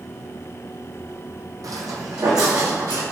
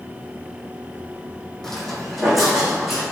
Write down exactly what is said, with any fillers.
(no speech)